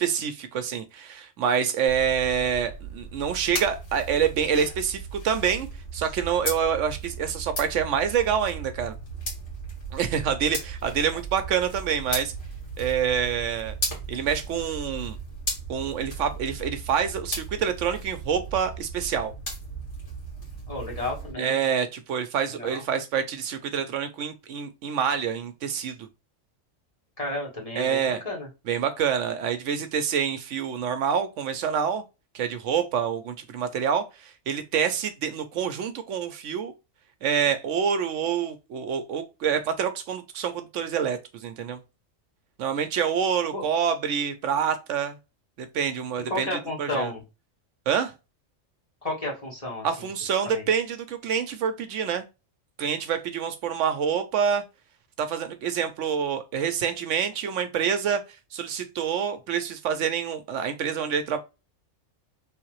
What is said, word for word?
específico, assim. Mas é, não chega... Ele é, bem, ele é específico também, só que não, eu, eu acho que essa sua parte é mais legal ainda, cara. A dele, a dele é muito bacana também, mas... É, ele mexe com... com ele, fa, ele, ele faz o circuito eletrônico em roupa especial. Oh, legal também. É, tipo, ele faz, ele faz parte de circuito eletrônico em, em, em malha, em tecido. Caramba, também é, é bem bacana. Bem bacana. Aí de vez em tecer em fio normal, convencional, que é de roupa, algum tipo de material, ele tece de, no conjunto com o fio é, ouro ou, ou, ou é, material que são condutores elétricos, entendeu? Normalmente é ouro, Pô. cobre, prata, depende, uma, depende é do projeto. Hã? Qual que é a função? A assim, função depende do que o cliente for pedir, né? O cliente vai pedir, vamos supor, uma roupa... Tá fazendo, exemplo, recentemente uma empresa solicitou para eles fazerem, a empresa onde ele tra...